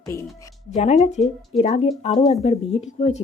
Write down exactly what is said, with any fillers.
প্রেম। জানা গেছে এর আগে আরও একবার বিয়ে ঠিক হয়েছিল